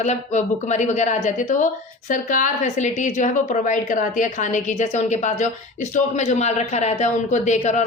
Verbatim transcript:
मतलब भुखमरी वगैरह आ जाती है तो वो सरकार फैसिलिटीज़ जो है वो प्रोवाइड कराती है खाने की। जैसे उनके पास जो स्टॉक में जो माल रखा रहता है उनको देकर और